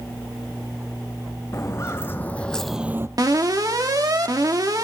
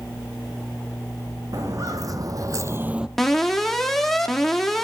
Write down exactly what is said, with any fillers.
(no speech)